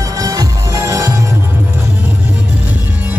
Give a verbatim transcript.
(no speech)